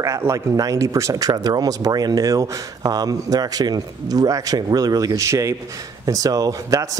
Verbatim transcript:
at like ninety percent tread. They're almost brand new. Um, they're actually in, actually in really, really good shape. And so that's